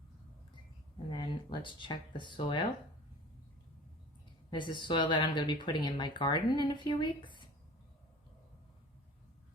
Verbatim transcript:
And then let's check the soil. This is soil that I'm going to be putting in my garden in a few weeks.